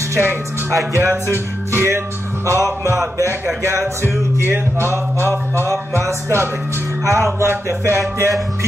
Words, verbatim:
chains. I got to get off my back. I got to get off, off, off my stomach. I don't like the fact that